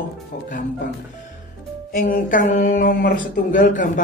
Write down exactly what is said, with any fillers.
Kok gampang. Ingkang nomor setunggal gampang